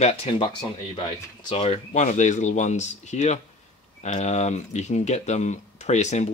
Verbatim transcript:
about ten bucks on eBay. So one of these little ones here, um, you can get them pre-assembled